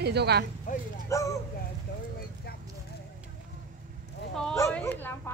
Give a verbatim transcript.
Thể dục à? Thôi làm